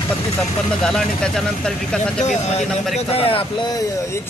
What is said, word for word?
संपन्न झाला आणि त्याच्यानंतर विकासाच्या बेसमध्ये नंबर एक झाला. आपलं एक